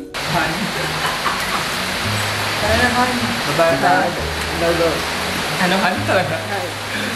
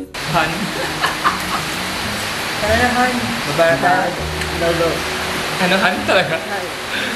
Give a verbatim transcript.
Han. Kaya Han. Babae tayo. No, no. Ano Han talaga?